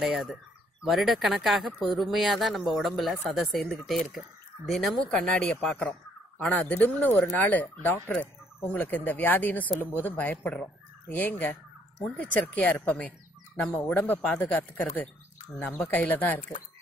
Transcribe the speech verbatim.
கிடையாது. வருடக்கணக்காக பொறுமையாக தான் நம்ம உடம்புல சதை சேர்ந்துக்கிட்டே இருக்கு. தினமும் கண்ணாடியை பார்க்குறோம். ஆனால் திடீர்னு ஒரு நாள் டாக்டர் உங்களுக்கு இந்த வியாதின்னு சொல்லும்போது பயப்படுறோம். ஏங்க? முன்னெச்சரிக்கையாக இருப்போமே. நம்ம உடம்பை பாதுகாத்துக்கிறது நம்ம கையில் தான் இருக்குது.